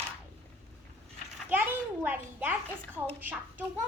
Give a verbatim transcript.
Getting ready. That is called chapter one.